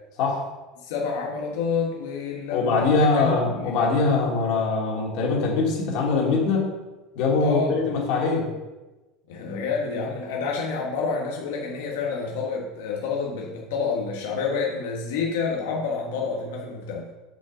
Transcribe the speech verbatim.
صح. سبع غلطات ولما وبعديها كان. وبعديها ورا تقريبا كانت بيبسي كانت عامله لمتنا، جابوا اه، بنالتي مدفعيه. ده جامد يا عم، ده عشان يعبروا عن الناس ويقول لك ان هي فعلا ارتبطت ارتبطت بال- بالطبقه الشعبيه، وبقت مزيكا بتعبر عن طبقه ما في المجتمع.